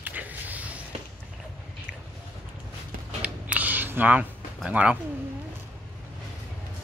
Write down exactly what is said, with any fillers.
Ngon, phải ngon không?